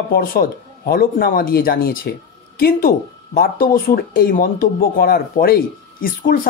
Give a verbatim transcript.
পর্ষদ হলফনামা দিয়ে জানিয়েছে। কিন্তু ব্রাত্য বসুর এই মন্তব্য করার পরেই স্কুল